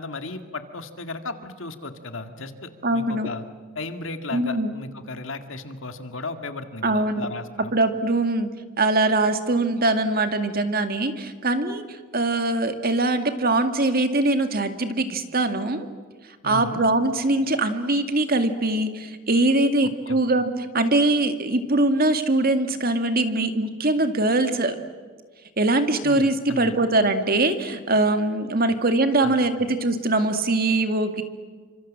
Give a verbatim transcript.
మరీ పట్టొస్తే గనక అప్పుడు చూసుకోవచ్చు కదా! జస్ట్ అవును. మీకొక టైమ్ బ్రేక్ లాగా, హ్మ్. మీకొక రిలాక్సేషన్ కోసం కూడా ఉపయోగపడుతుంది గదా! అవును. అలా రాసుకోవడం. అప్పుడప్పుడు అలా రాస్తూ ఉంటాననమాట నిజంగానే. కానీ ఆహ్, ఎలా అంటే ప్రాంప్ట్స్ ఏవైతే నేను చాట్‌జీపీటీకి ఇస్తానో, ఆ హుహు. ప్రాంప్ట్స్ నుంచి అన్నిటిని కలిపి ఏదైతే ఓకే. ఎక్కువగా ఓకే. అంటే ఇప్పుడున్న స్టూడెంట్స్ కానివ్వండి, మె ముఖ్యంగా గర్ల్స్ ఎలాంటి హ్మ్. స్టోరీస్‌కి అదేనండి. పడిపోతారంటే ఆహ్, మన కొరియన్ డ్రామాలో చెప్పండి. ఎలాగైతే చూస్తున్నామో సీఈఓకి